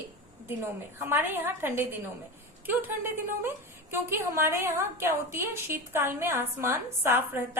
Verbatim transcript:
दिनों में, हमारे यहाँ ठंडे दिनों में। क्यों ठंडे दिनों में? क्योंकि हमारे यहाँ क्या होती है, शीतकाल में आसमान साफ रहता